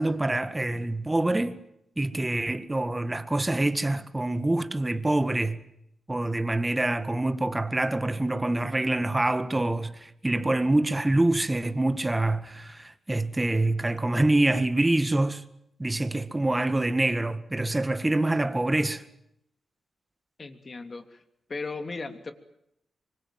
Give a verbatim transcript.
para el pobre y que o las cosas hechas con gusto de pobre o de manera con muy poca plata, por ejemplo, cuando arreglan los autos y le ponen muchas luces, muchas este, calcomanías y brillos, dicen que es como algo de negro, pero se refiere más a la pobreza. Entiendo. Pero mira, te-